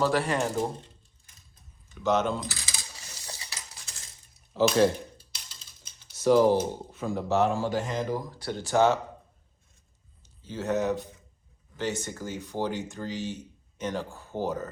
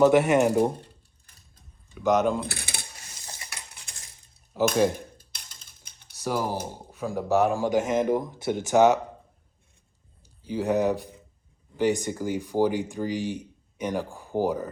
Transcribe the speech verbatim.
of the handle, the bottom. Okay, so from the bottom of the handle to the top, you have basically forty-three and a quarter.